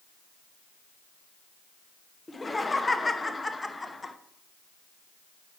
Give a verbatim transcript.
(no speech)